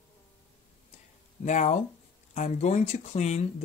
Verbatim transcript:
Now I'm going to clean the